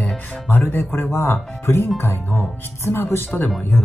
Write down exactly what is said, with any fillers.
まるでこれはプリン界のひつまぶしとでも言うの